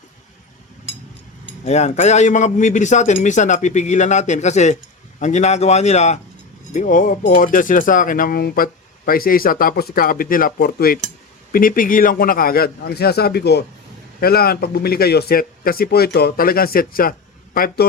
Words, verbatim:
Ayan, kaya yung mga bumibili sa atin, minsan napipigilan natin kasi ang ginagawa nila, order sila sa akin ng pa isa-isa tapos ikakabit nila four to eight. Pinipigilan ko na kagad. Ang sinasabi ko, kailangan pag bumili kayo set, kasi po ito talagang set siya. five to